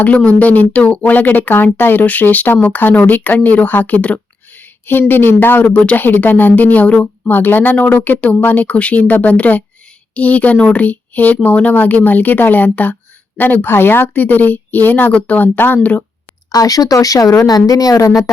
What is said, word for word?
ಆಗ್ಲೂ ಮುಂದೆ ನಿಂತು ಒಳಗಡೆ ಕಾಣ್ತಾ ಇರೋ ಶ್ರೇಷ್ಠ ಮುಖ ನೋಡಿ ಕಣ್ಣೀರು ಹಾಕಿದ್ರು. ಹಿಂದಿನಿಂದ ಅವ್ರ ಭುಜ ಹಿಡಿದ ನಂದಿನಿ ಅವರು ಮಗಳನ್ನ ನೋಡೋಕೆ ತುಂಬಾನೇ ಖುಷಿಯಿಂದ ಬಂದ್ರೆ, ಈಗ ನೋಡ್ರಿ ಹೇಗ್ ಮೌನವಾಗಿ ಮಲ್ಗಿದಾಳೆ ಅಂತ, ನನಗ್ ಭಯ ಆಗ್ತಿದೆ ರೀ, ಏನಾಗುತ್ತೋ ಅಂತ ಅಂದ್ರು. ಆಶುತೋಷ್ ಅವರು ನಂದಿನಿ ಅವರನ್ನ